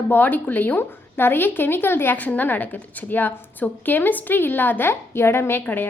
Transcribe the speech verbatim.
பாடிக்குள்ளேயும் நிறைய chemical reaction தான் நடக்குது சரியா. ஸோ கெமிஸ்ட்ரி இல்லாத இடமே கிடையாது.